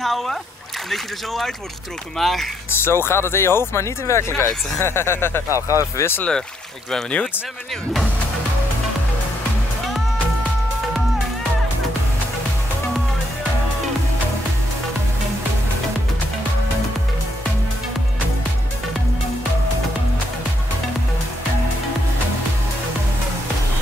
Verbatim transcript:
houden en dat je er zo uit wordt getrokken, maar... Zo gaat het in je hoofd, maar niet in werkelijkheid. Ja. Nou, gaan we even wisselen. Ik ben benieuwd. Ik ben benieuwd.